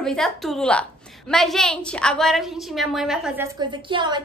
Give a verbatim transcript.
aproveitar tudo lá. Mas, gente, agora a gente, minha mãe vai fazer as coisas aqui, ela vai